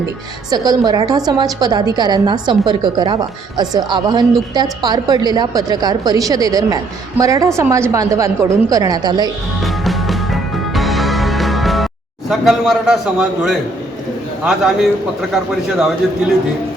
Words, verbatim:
सकल मराठा समाज पदाधिकाऱ्यांना संपर्क करावा असं आवाहन नुकत्याच पार पडलेल्या पत्रकार परिषदेदरम्यान मराठा समाज बांधवांकडून करण्यात आलंय। सकल मराठा समाज धुळे आज आम्ही पत्रकार परिषद आयोजित केली होती।